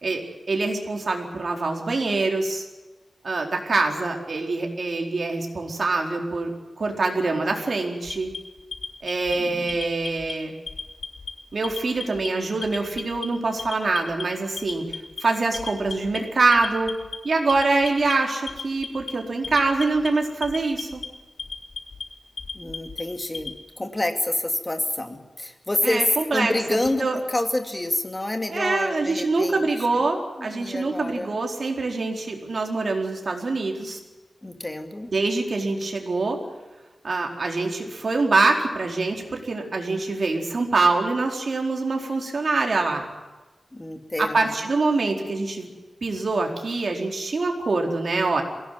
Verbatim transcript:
Eh, ele é responsável por lavar os banheiros, hã, da casa, ele ele é responsável por cortar a grama da frente. Eh, meu filho também ajuda, meu filho não posso falar nada, mas assim, fazer as compras de mercado, e agora ele acha que porque eu tô em casa ele não tem mais que fazer isso. Hum, entendi. Complexa essa situação. É Vocês estão complexa, porque brigando por eu causa disso, não é é, melhor a de gente nunca repente brigou, a e gente nunca agora? brigou, sempre a gente nós moramos nos Estados Unidos, Entendo. desde que a gente chegou, a a gente foi um baque pra gente, porque a gente veio de São Paulo e nós tínhamos uma funcionária lá. A Entendo. partir do momento que a gente pisou aqui, a gente tinha um acordo, né, "Olha,